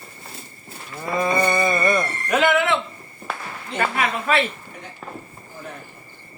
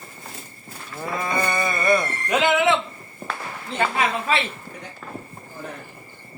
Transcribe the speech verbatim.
เออเร็วเร็วเร็วนี่ทหารบังไฟ